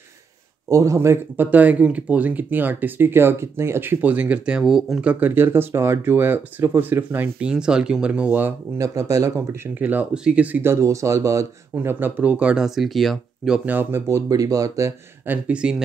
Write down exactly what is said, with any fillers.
और हमें पता है कि उनकी पोजिंग कितनी आर्टिस्टिक है और कितनी अच्छी पोजिंग करते हैं वो। उनका करियर का स्टार्ट जो है सिर्फ और सिर्फ नाइनटीन साल की उम्र में हुआ। उनने अपना पहला कंपटीशन खेला, उसी के सीधा दो साल बाद उन्होंने अपना प्रो कार्ड हासिल किया, जो अपने आप में बहुत बड़ी बात है। N P C